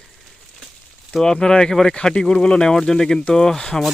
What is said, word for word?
তো আপনারা একেবারে খাঁটি গুড়গুলো নেওয়ার জন্য কিন্তু আমাদের